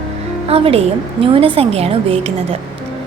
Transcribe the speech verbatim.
അവിടെയും ന്യൂനസംഖ്യയാണ് ഉപയോഗിക്കുന്നത്.